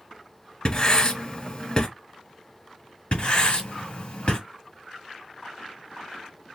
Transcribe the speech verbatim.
(no speech)